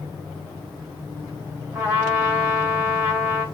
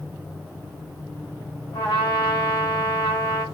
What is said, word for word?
(no speech)